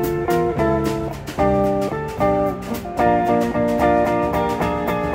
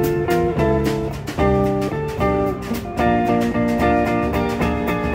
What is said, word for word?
(no speech)